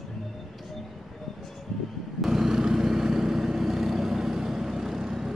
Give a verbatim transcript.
(no speech)